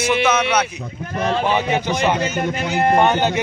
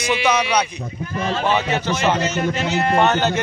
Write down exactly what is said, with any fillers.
सुल्तान राखी बहुत ही अच्छा शॉट, पान लगे